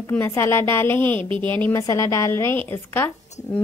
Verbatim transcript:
मसाला डाले हैं, बिरयानी मसाला डाल रहे हैं, इसका